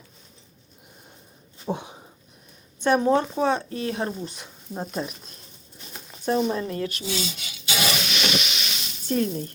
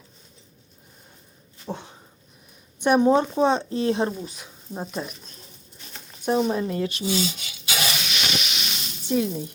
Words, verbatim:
О, це морква і гарбуз натертий. Це у мене ячмінь цільний.